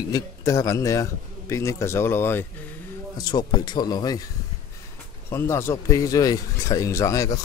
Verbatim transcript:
picnic te kan ne picnic ka zo lo ai a chuak phei thlot lo hei Honda zo phei rồi thai eng zang e ka